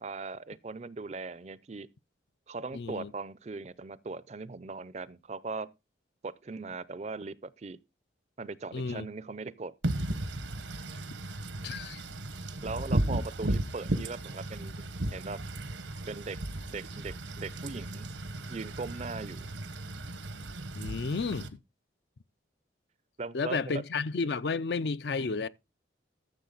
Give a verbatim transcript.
อ่าไอ้คนที่มันดูแลอย่างเงี้ยพี่เขาต้องอืตรวจตอนมคืนไงจะมาตรวจชั้นที่ผมนอนกันเขาก็กดขึ้นมาแต่ว่าลิฟต์อะพี่มันไปจอดอือีกชั้นหนึ่งมที่เขาไม่ได้กดแล้วแล้วพอประตูลิฟต์เปิดพี่ก็เหมือนกับเป็นเห็นแบบเป็นเด็กเด็กเด็กเด็กผู้หญิงยืนก้มหน้าอยู่อืมแล้วแล้วแล้วแบบเป็นชั้นที่แบบว่าไม่มีใครอยู่แล้ว